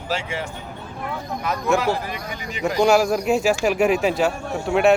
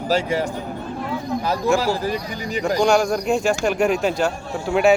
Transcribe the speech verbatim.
जर कोणाला जर घ्यायचे असतील घरी त्यांच्या तर तुम्ही डायरेक्ट